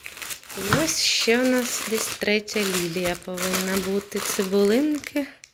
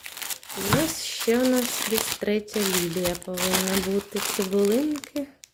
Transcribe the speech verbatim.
І ось ще у нас десь третя лілія повинна бути. Цибулинки.